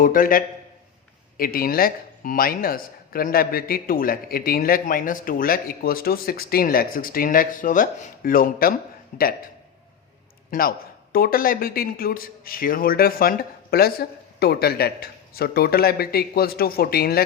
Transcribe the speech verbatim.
total debt eighteen lakh minus current liability two lakh. eighteen lakh minus two lakh equals to sixteen lakh. sixteen lakhs of a long term debt. Now total liability includes shareholder fund plus total debt. So total liability equals to fourteen lakh